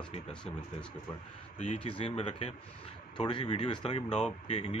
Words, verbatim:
नहीं पैसे मिलते हैं इसके ऊपर। तो ये चीज़ ध्यान में रखें। थोड़ी सी वीडियो इस तरह की बनाओ कि इंग्लिश